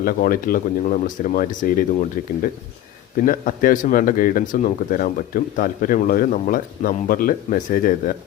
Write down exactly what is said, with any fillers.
നല്ല ക്വാളിറ്റിയുള്ള കുഞ്ഞുങ്ങൾ നമ്മൾ സ്ഥിരമായിട്ട് സെയിൽ ചെയ്തുകൊണ്ടിരിക്കുന്നുണ്ട്. പിന്നെ അത്യാവശ്യം വേണ്ട ഗൈഡൻസും നമുക്ക് തരാൻ പറ്റും. താല്പര്യമുള്ളവർ നമ്മളെ നമ്പറിൽ മെസ്സേജ് ചെയ്താൽ